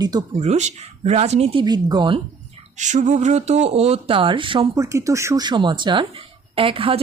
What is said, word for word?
পুরুষ রাজনীতিবিদগণ শুভব্রত ও তার সম্পর্কিত সুসমাচার এক হাজার